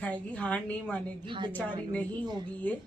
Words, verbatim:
खाएगी, हार नहीं मानेगी, बेचारी नहीं होगी ये।